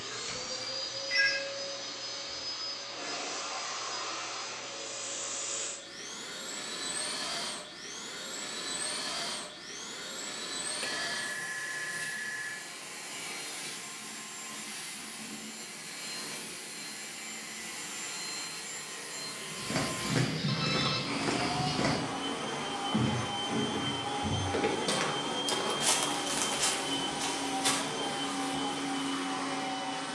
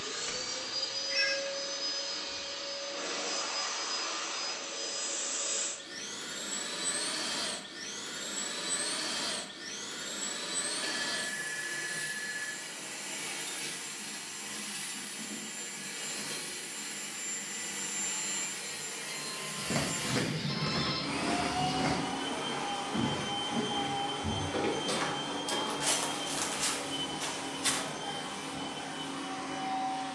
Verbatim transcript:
(no speech)